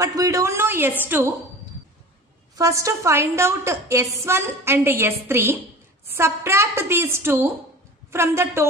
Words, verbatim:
but we don't know S two. First find out S one and S three. Subtract these two from the total.